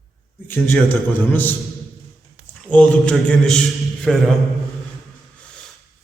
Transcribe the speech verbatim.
İkinci yatak odamız. Oldukça geniş, ferah.